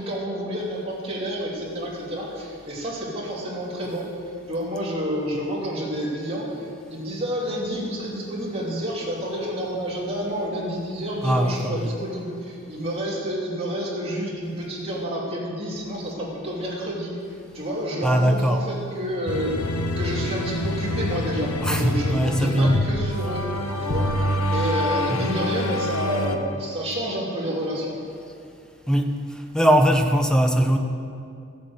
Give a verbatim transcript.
quand on roulait à n'importe quelle heure, et cetera, et cetera. Et ça, c'est pas forcément très bon. Tu vois, moi, je, je vois quand j'ai des clients, ils me disent ah, lundi, vous serez disponible à dix heures. Je fais attendez, je regarde mon agenda, non, lundi dix heures, ah, je suis pas disponible. Il me, reste, il me reste juste une petite heure dans l'après-midi, sinon ça sera plutôt mercredi. Tu vois, je ah, d'accord. En fait que, euh, que je suis un petit peu occupé moi déjà. Ouais, c'est bien. Que sur, euh, et euh, de rien, ça, ça change un peu les relations. Oui, mais en fait, je pense que ça, ça joue